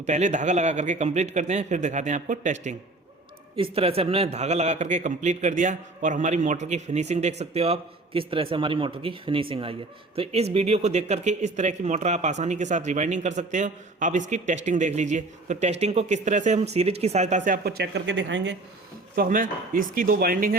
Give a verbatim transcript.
तो पहले धागा लगा करके कंप्लीट करते हैं, फिर दिखाते हैं आपको टेस्टिंग। इस तरह से हमने धागा लगा करके कंप्लीट कर दिया और हमारी मोटर की फिनिशिंग देख सकते हो आप किस तरह से हमारी मोटर की फिनिशिंग आई है। तो इस वीडियो को देख करके इस तरह की मोटर आप आसानी के साथ रिवाइंडिंग कर सकते हो। आप इसकी टेस्टिंग देख लीजिए। तो टेस्टिंग को किस तरह से हम सीरीज की सहायता से आपको चेक करके दिखाएंगे। तो हमें इसकी दो वाइंडिंग है,